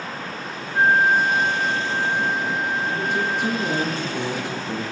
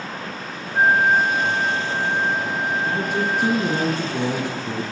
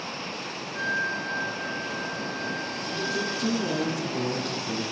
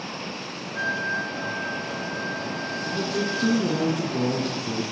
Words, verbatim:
Too long to go to